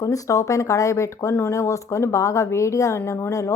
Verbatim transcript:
stove పైన కడాయి పెట్టుకొని నూనె పోసుకొని బాగా వేడిగా ఉన్న నూనెలో